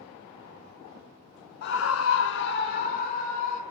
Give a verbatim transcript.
(no speech)